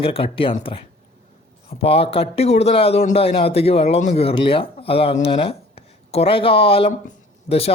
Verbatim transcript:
ഭയങ്കര കട്ടിയാണത്രേ. അപ്പോൾ ആ കട്ടി കൂടുതലായതുകൊണ്ട് അതിനകത്തേക്ക് വെള്ളമൊന്നും കയറില്ല. അതങ്ങനെ കുറേ കാലം ദശ